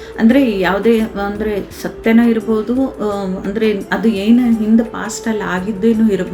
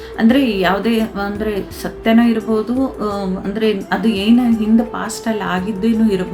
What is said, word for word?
ಅಂದರೆ ಯಾವುದೇ ಅಂದರೆ ಸತ್ಯನೂ ಇರ್ಬೋದು, ಅಂದರೆ ಅದು ಏನು ಹಿಂದೆ ಪಾಸ್ಟಲ್ಲಿ ಆಗಿದ್ದೇನೂ ಇರ್ಬೋದು.